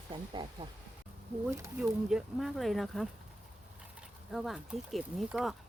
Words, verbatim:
แสนแปดค่ะหูยยุงเยอะมากเลยนะคะระหว่างที่เก็บนี้ก็